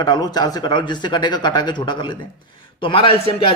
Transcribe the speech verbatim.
कटा लो, चार से कटा लो, जिससे कटेगा कटा के छोटा कर लेते हैं। तो हमारा एलसीएम क्या